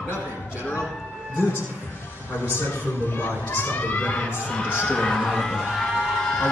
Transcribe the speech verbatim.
Nothing, General. Good. I was sent from Mumbai to stop the rebels from destroying Malabar.